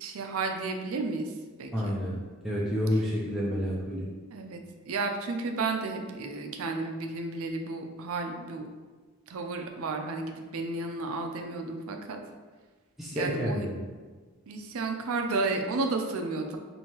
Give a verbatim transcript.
Şey hâl diyebilir miyiz peki? Aynen. Evet, yoğun bir şekilde melankoli. Evet. Ya çünkü ben de hep e, kendimi bildim bileli bu hal, bu tavır var. Hani gidip benim yanına al demiyordum fakat yani o İsyankar diyelim. isyankar da ona da sığmıyordum.